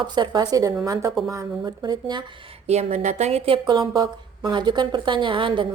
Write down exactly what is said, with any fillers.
observasi dan memantau pemahaman murid-muridnya. Ia mendatangi tiap kelompok, mengajukan pertanyaan dan